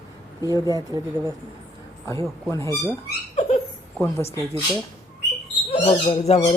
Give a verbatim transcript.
येऊ द्या तिला तिथं बस. अयो कोण आहे ग? कोण बसलंय तिथं? बघ बरं जा बरं.